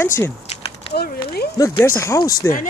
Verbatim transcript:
Mansion. Oh, really? Look, there's a house there.